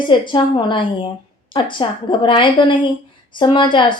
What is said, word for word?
से अच्छा होना ही है। अच्छा, घबराएं तो नहीं। समाचार